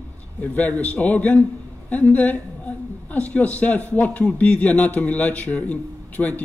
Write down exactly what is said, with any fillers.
uh, various organs, and uh, ask yourself what will be the anatomy lecture in twenty